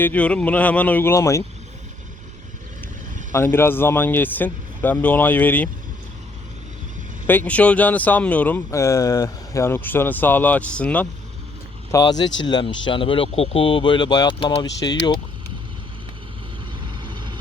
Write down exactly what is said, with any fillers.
ediyorum. Bunu hemen uygulamayın. Hani biraz zaman geçsin. Ben bir onay vereyim. Pek bir şey olacağını sanmıyorum. Ee, yani kuşların sağlığı açısından. Taze çillenmiş. Yani böyle koku, böyle bayatlama bir şeyi yok.